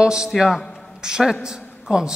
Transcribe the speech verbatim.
Ostia przed konsumpcją.